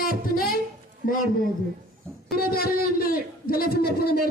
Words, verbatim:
ಮಾಡ್ಬೋದು. ಜಲಸಂರಕ್ಷಣೆ